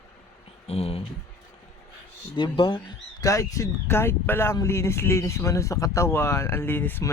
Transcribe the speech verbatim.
Mm. Diba? Kahit, kahit pala ang linis-linis mo na sa katawan, ang linis mo